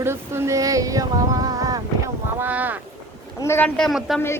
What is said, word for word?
నడుస్తుంది అయ్యో మామ అయ్యో మామ ఎందుకంటే మొత్తం మీద